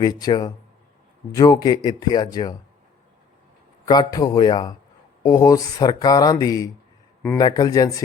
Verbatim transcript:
ਵਿੱਚ ਜੋ ਕਿ ਇੱਥੇ ਅੱਜ ਇਕੱਠ ਹੋਇਆ ਉਹ ਸਰਕਾਰਾਂ ਦੀ ਨੈਗਲੀਜੈਂਸੀ